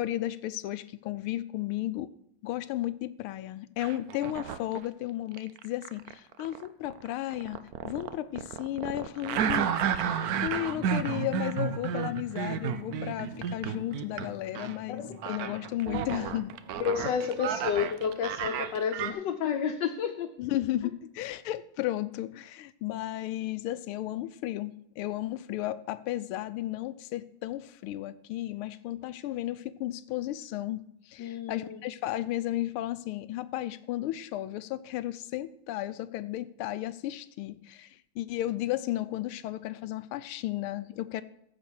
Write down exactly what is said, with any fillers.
maioria das pessoas que convive comigo gosta muito de praia. É um, ter uma folga, ter um momento de dizer assim, ah, vamos pra praia, vamos pra piscina. Aí eu falo, não, eu não queria, mas eu vou pela amizade, eu vou pra ficar junto da galera, mas eu não gosto muito. Eu sou essa pessoa, que qualquer sol que aparece, eu vou pra praia. Pronto. Mas, assim, eu amo frio. Eu amo frio, a- apesar de não ser tão frio aqui, mas quando tá chovendo eu fico com disposição. As Hum, minhas, fa- as minhas amigas falam assim, rapaz, quando chove eu só quero sentar, eu só quero deitar e assistir. E eu digo assim, não, quando chove eu quero fazer uma faxina, eu quero